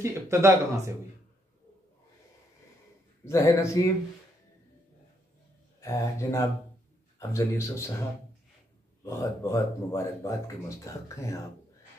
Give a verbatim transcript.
की इब्तिदा कहाँ से हुई? ज़ाहिर नसीब जनाब अफजल यूसुफ साहब, बहुत बहुत मुबारकबाद के मुस्तहक हैं आप।